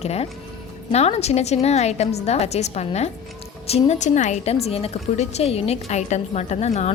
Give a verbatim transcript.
நானும் சின்ன சின்ன ஐட்டம்ஸ் தான் பர்ச்சேஸ் பண்ணேன். சின்ன சின்ன ஐட்டம்ஸ் எனக்கு பிடிச்ச யூனிக் ஐட்டம்ஸ் மட்டும்தான் நானும்